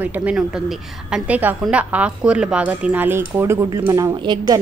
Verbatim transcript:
Vitamin ఉంటుంది. అంతేకాకుండా ఆకుకూరలు బాగా తినాలి. కోడిగుడ్లు మనం ఎగ్